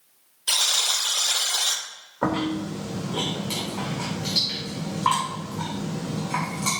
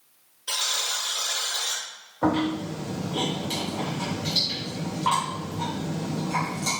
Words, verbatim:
(no speech)